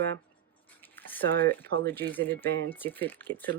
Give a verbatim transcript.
So apologies in advance if it gets a